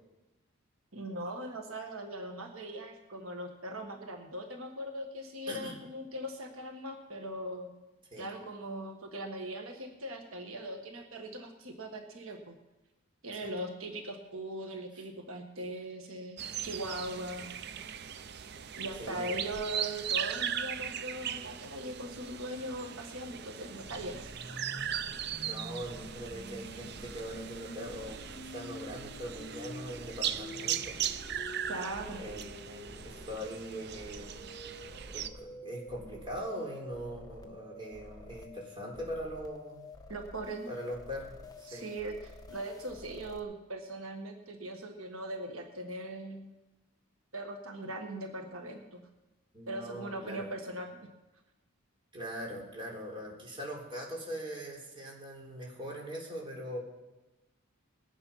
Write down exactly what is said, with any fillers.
No, o sea, lo, lo más veía es como los carros más grandotes, me acuerdo que sí era común que los sacaran más, pero claro, Sí, como, porque la mayoría de la gente hasta el día de hoy tiene el perrito más chico acá en Chile, pues. Tiene los sí, típicos poodles, los típicos malteses, chihuahuas, y hasta sí. ellos todo el día pasean en la calle con sus dueños paseando, entonces no está bien eso. No, imagínate que hay gente que ahora tiene perros, perros grandes, perros medianos en departamentos. Claro. Eh, eso ahí eh, es, es complicado y no eh, es estresante para los, Los pobres. para los perros. Sí, Sí, no, de hecho, sí, yo personalmente pienso que no deberían tener perros tan grandes en departamentos, pero eso es no, una opinión claro. personal. Claro, claro. ah, Quizá los gatos se, se andan mejor en eso, pero